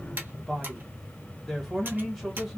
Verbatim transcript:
body. Therefore, her name, Sholtos